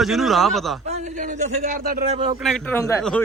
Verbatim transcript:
ਜਿਹਨੂੰ ਰਾਹ ਪਤਾ ਪੰਜ ਜਣੇ ਜਥੇਦਾਰ ਦਾ ਡਰਾਈਵਰ ਕਨੈਕਟਰ ਹੁੰਦਾ